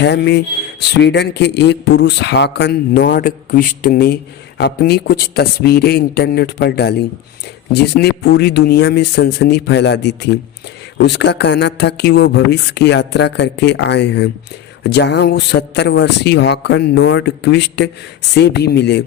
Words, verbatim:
में स्वीडन के एक पुरुष हाकन नॉर्डक्विस्ट ने अपनी कुछ तस्वीरें इंटरनेट पर डाली जिसने पूरी दुनिया में सनसनी फैला दी थी। उसका कहना था कि वो भविष्य की यात्रा करके आए हैं जहां वो सत्तर वर्षीय हाकन नॉर्डक्विस्ट से भी मिले।